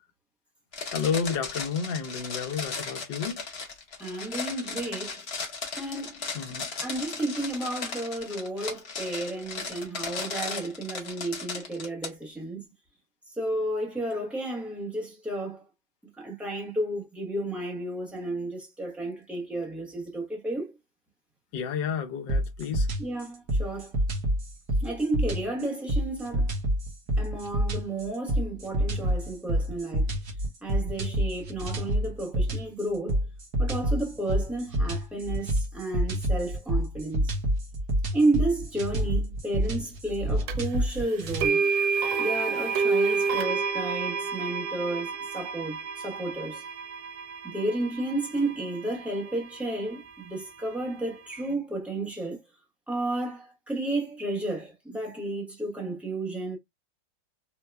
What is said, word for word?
Hello, good afternoon. I'm doing well. What about you? I'm doing great. And Mhm. I'm just thinking about the role of parents and how they are helping us in making the career decisions. So, if you're okay, I'm just uh, trying to give you my views and I'm just uh, trying to take your views. Is it okay for you? Yeah, yeah, go ahead, please. Yeah, sure. I think career decisions are among the most important choice in personal life as they shape not only the professional growth but also the personal happiness and self-confidence. In this journey, parents play a crucial role. They are a child's first guides, mentors, support, supporters. Their influence can either help a child discover their true potential or create pressure that leads to confusion